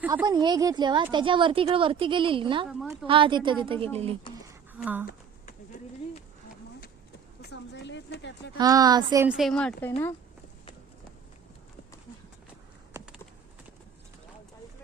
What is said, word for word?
आपण हे घेतले वा त्याच्या वरती इकडे वरती गेलेली ना. हा तिथं तिथं गेलेली. हा हा सेम सेम वाटतंय ना.